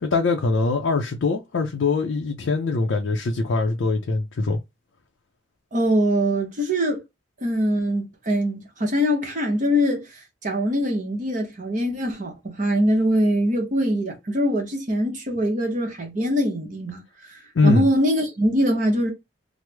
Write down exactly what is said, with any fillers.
就大概可能二十多，二十多一一天那种感觉，十几块二十多一天这种。哦，就是，嗯嗯，好像要看，就是假如那个营地的条件越好的话，应该就会越贵一点儿。就是我之前去过一个就是海边的营地嘛，然嗯后那个营地的话，就是